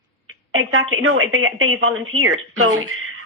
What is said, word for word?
Exactly. No, they they volunteered. So. Lovely.